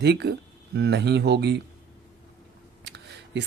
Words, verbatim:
अधिक नहीं होगी।